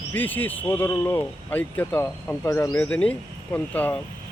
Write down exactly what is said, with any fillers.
BC సోదరుల్లో ఐక్యత అంతగా లేదని, కొంత